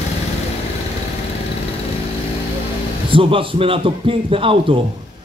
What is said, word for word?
Zobaczmy na to piękne auto.